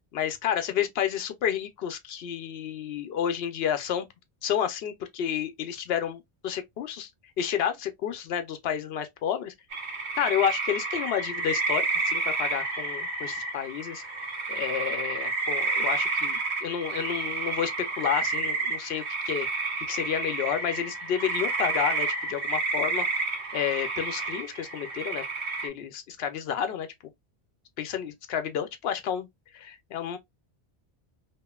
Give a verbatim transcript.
Mas, cara, você vê países super ricos que hoje em dia são, são assim porque eles tiveram os recursos, eles tiraram os recursos, né, dos países mais pobres. Cara, eu acho que eles têm uma dívida histórica, sim, para pagar com, com esses países. É, pô, eu acho que... Eu não, eu não, não vou especular, assim, não, não sei o que, que, é, o que seria melhor, mas eles deveriam pagar, né, tipo, de alguma forma, é, pelos crimes que eles cometeram, né, que eles escravizaram, né, tipo, pensando em escravidão, tipo, acho que é um... É um